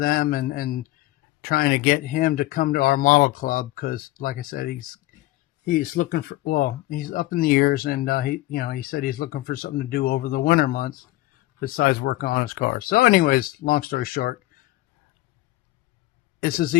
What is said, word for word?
them and, and trying to get him to come to our model club because, like I said, he's he's looking for, well, he's up in the years, and uh, he, you know, he said he's looking for something to do over the winter months besides working on his car. So anyways, long story short, this is the